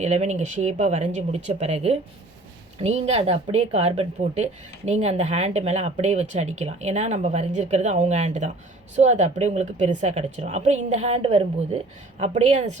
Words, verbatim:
எல்லாமே நீங்கள் ஷேப்பாக வரைஞ்சி முடித்த பிறகு நீங்கள் அதை அப்படியே கார்பன் போட்டு நீங்கள் அந்த ஹேண்டு மேலே அப்படியே வச்சு அடிக்கலாம். ஏன்னா நம்ம வரைஞ்சிருக்கிறது அவங்க ஹேண்டு தான். ஸோ அது அப்படியே உங்களுக்கு பெருசாக கிடச்சிரும். அப்புறம் இந்த ஹேண்டு வரும்போது அப்படியே அந்த